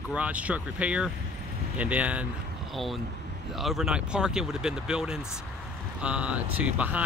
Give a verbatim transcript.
garage truck repair, and then on the overnight parking would have been the buildings uh, to behind